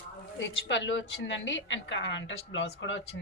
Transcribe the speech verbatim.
Rich పళ్ళు వచ్చిందండి and contrast blouse కూడా వచ్చింది.